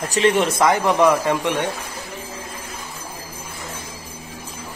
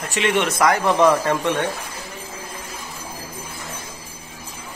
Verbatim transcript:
Actually இது ஒரு Saibaba temple.